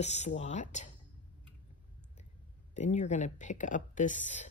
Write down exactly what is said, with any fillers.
slot. Then you're going to pick up this